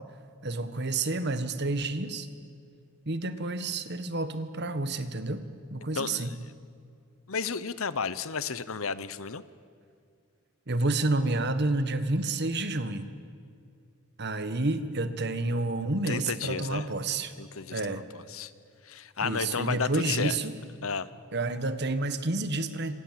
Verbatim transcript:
Eles vão conhecer mais uns três dias e depois eles voltam pra Rússia, entendeu? Uma coisa Então, assim. mas e o, e o trabalho? Você não vai ser nomeado em junho, não? Eu vou ser nomeado no dia vinte e seis de junho. Aí eu tenho um mês Trinta pra dias, tomar né? posse. Trinta dias toma É, posse. Ah, não, isso. então E vai dar tudo depois certo. disso, Ah, eu ainda tenho mais quinze dias pra